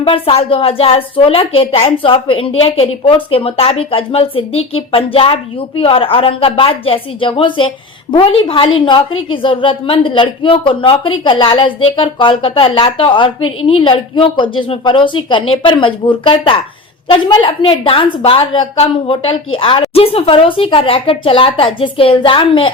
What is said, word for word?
नवंबर साल दो हज़ार सोलह के टाइम्स ऑफ इंडिया के रिपोर्ट्स के मुताबिक अजमल सिद्दीकी पंजाब, यूपी और औरंगाबाद जैसी जगहों से भोली भाली नौकरी की जरूरतमंद लड़कियों को नौकरी का लालच देकर कोलकाता लाता और फिर इन्हीं लड़कियों को जिस्म फरोशी करने पर मजबूर करता। अजमल अपने डांस बार, कम होटल की आड़ जिस्म फरोशी का रैकेट चलाता, जिसके इल्जाम में